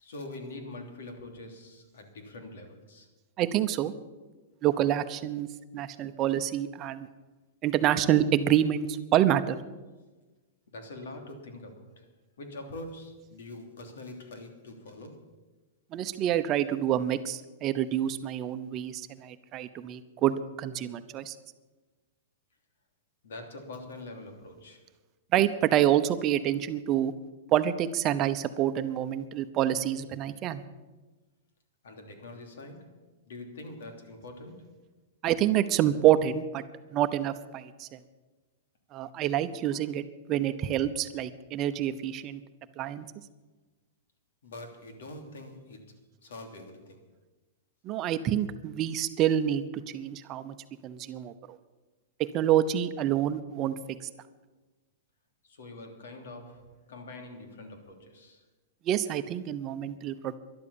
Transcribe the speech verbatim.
So we need multiple approaches at different levels. I think so. Local actions, national policy, and international agreements all matter. That's a lot to think about. Which approach do you personally try to follow? Honestly, I try to do a mix. I reduce my own waste and I try to make good consumer choices. That's a personal level approach. Right, but I also pay attention to politics and I support environmental policies when I can. And the technology side, do you think that's important? I think it's important, but not enough by itself. Uh, I like using it when it helps, like energy efficient appliances. But you don't think it's solve everything. No, I think we still need to change how much we consume overall. Technology alone won't fix that. So you are kind of combining different approaches. Yes, I think environmental pro-